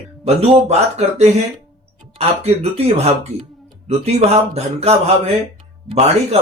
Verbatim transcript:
बंधुओं, बात करते हैं आपके द्वितीय भाव की। द्वितीय भाव धन का भाव है, वाणी का